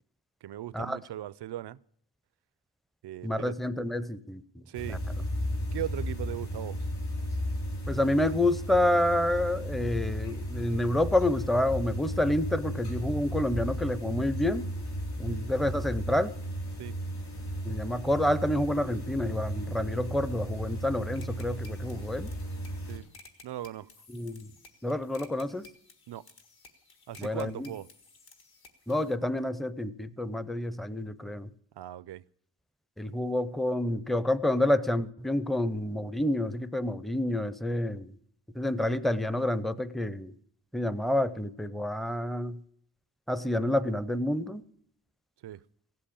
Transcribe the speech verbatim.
que me gusta Ah, mucho el Barcelona. Eh, más pero reciente Messi, sí, sí, sí, claro. ¿qué otro equipo te gusta a vos? Pues a mí me gusta, eh, en Europa me gustaba, o me gusta el Inter porque allí jugó un colombiano que le jugó muy bien, un defensa central, Sí, se llama Córdoba, ah, él también jugó en Argentina, Iván Ramiro Córdoba, jugó en San Lorenzo, creo que fue que jugó él. sí, no lo conozco. Y- ¿No lo, no lo conoces? No. ¿Hace Bueno, cuánto él- jugó? no, ya también hace tiempito, más de diez años yo creo. Ah, ok. Él jugó con, quedó campeón de la Champions con Mourinho, ese equipo de Mourinho, ese, ese central italiano grandote que se llamaba, que le pegó a, a Zidane en la final del mundo. Sí.